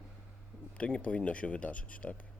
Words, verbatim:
To nie powinno się wydarzyć, tak?